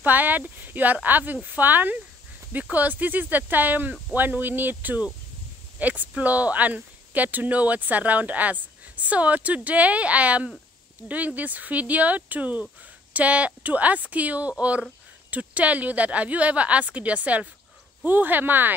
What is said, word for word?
inspired, you are having fun, because this is the time when we need to explore and get to know what's around us. So today I am doing this video to tell, to ask you or to tell you that have you ever asked yourself, who am I?